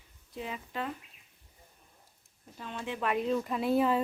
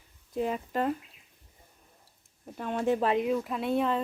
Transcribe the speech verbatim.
যে একটা, এটা আমাদের বাড়ির উঠানেই হয়